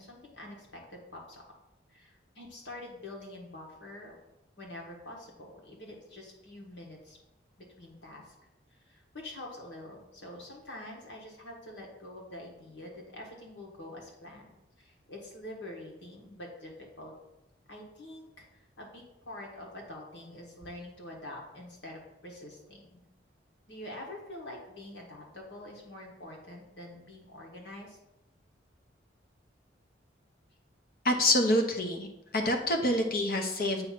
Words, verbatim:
something unexpected pops up. I've started building in buffer whenever possible, even if it's just few minutes between tasks, which helps a little. So sometimes I just have to let go of the idea that everything will go as planned. It's liberating but difficult. I think a big part of adulting is learning to adapt instead of resisting. Do you ever feel like being adaptable is more important than being organized? Absolutely. Adaptability has saved